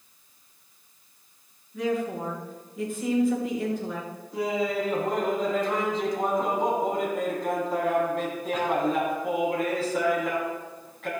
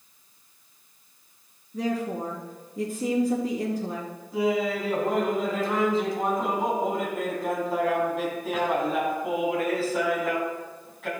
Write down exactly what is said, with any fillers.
Therefore, it seems of the intellect. El juego de revanche cuando vos pobre per canta gambeteaba la pobreza y la